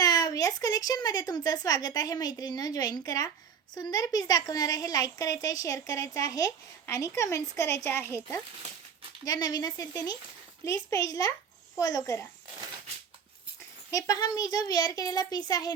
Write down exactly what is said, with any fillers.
व्यास collection मध्ये तुमचं स्वागत आहे मैत्रिणींनो, जॉईन करा. सुंदर पीस दाखवणार आहे. लाईक करायचं आहे, शेअर करायचं आहे आणि कमेंट्स करायच्या आहेत. ज्या नवीन असेल त्यांनी प्लीज पेजला फॉलो करा. हे पहा, मी जो वेअर केलेला पीस आहे